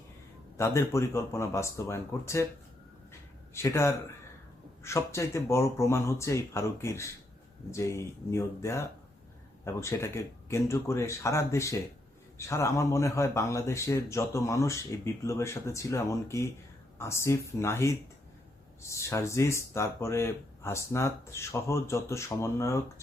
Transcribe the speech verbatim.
তাদের পরিকল্পনা বাস্তবায়ন করছে। সেটার সবচাইতে বড় প্রমাণ হচ্ছে এই ফারুকীর যেই নিয়োগ দেয়া, এবং সেটাকে কেন্দ্র করে সারা দেশে সারা আমার মনে হয় বাংলাদেশের যত মানুষ এই বিপ্লবের সাথে ছিল, এমনকি আসিফ, নাহিদ, সার্জিস, তারপরে হাসনাত সহ যত সমন্বয়ক